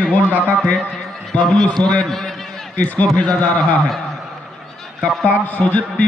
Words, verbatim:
वो दाता थे बबलू सोरेन, इसको भेजा जा रहा है। कप्तान सुजीत